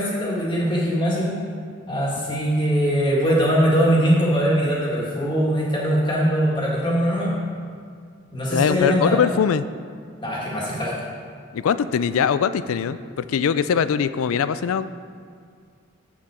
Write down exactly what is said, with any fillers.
Después del gimnasio. Así que voy a tomarme todo mi tiempo para ver mi de perfume, estar buscando para comprarme uno nuevo. No sé si comprar otro perfume. Ah, es que me hace falta. ¿Y cuántos tenés ya? ¿O cuántos has tenido? Porque yo que sepa, tú eres como bien apasionado.